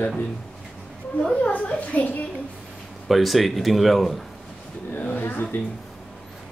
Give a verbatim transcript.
No, he was always like this. But you say eating well. Yeah, he's eating.